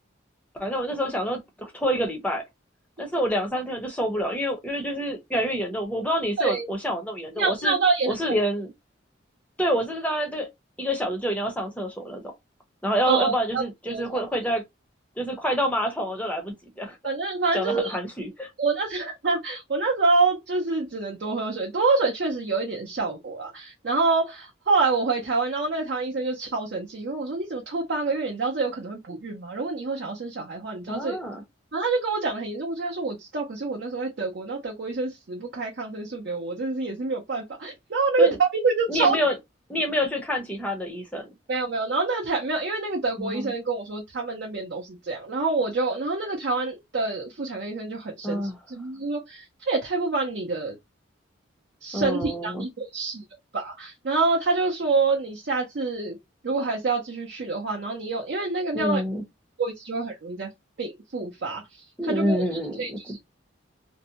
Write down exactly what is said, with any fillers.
反正我那时候想说拖一个礼拜，但是我两三天就受不了，因为因为就是越来越严重。我不知道你是有我像我那么严重，我是我是连，对我是大概对一个小时就一定要上厕所那种，然后要、哦、要不然就是就是会会在。就是快到马桶我就来不及这样，反正反正讲得很含蓄。我那时候我那时候就是只能多喝水，多喝水确实有一点效果啦。然后后来我回台湾，然后那个台湾医生就超生气，因为我说你怎么拖八个月？你知道这有可能会不孕吗？如果你以后想要生小孩的话，你知道这。啊然后他就跟我讲的很严重，我就说我知道，可是我那时候在德国，然后德国医生死不开抗生素给我，我真的是也是没有办法。然后那个台湾医生就超。你也没有。你也没有去看其他的医生？没有没有，然后那个台没有，因为那个德国医生跟我说他们那边都是这样，然后我就，然后那个台湾的妇产科医生就很生气，就是、嗯、说他也太不把你的身体当一回事了吧、嗯，然后他就说你下次如果还是要继续去的话，然后你有因为那个尿道过一次就会很容易再病复发，他就跟我说你可以就是。